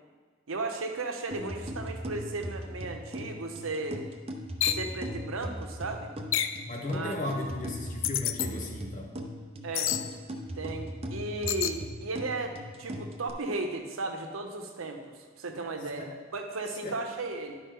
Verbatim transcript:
E eu achei que eu ia achar ele ruim justamente por ele ser meio antigo, ser, ser preto e branco, sabe? Mas tu não Mas... tem o hábito de assistir filme antigo assim, então? É, tem. E, e ele é tipo top rated, sabe? De todos os tempos, pra você ter uma ideia. Foi, foi assim que eu achei ele.